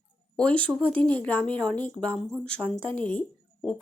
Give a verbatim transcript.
ওই শুভ দিনে গ্রামের অনেক ব্রাহ্মণ সন্তানেরই